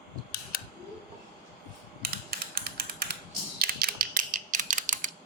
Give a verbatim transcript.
(no speech)